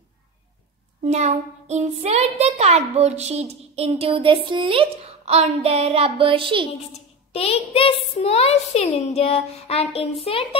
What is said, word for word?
Now insert the cardboard sheet into the slit on the rubber sheet. Next, take the small cylinder and insert the